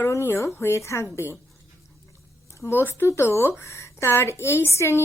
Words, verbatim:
স্মরণীয় হয়ে থাকবে। বস্তুত তার এই শ্রেণী